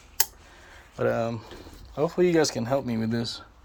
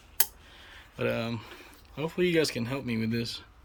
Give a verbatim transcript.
But um, hopefully you guys can help me with this.